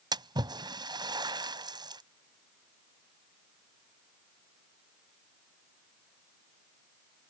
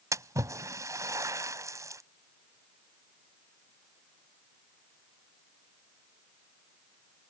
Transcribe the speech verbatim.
(no speech)